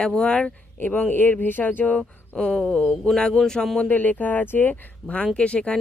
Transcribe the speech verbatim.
ব্যবহার এবং এর ভেষজ গুণাগুণ সম্বন্ধে লেখা আছে। ভাংকে সেখানে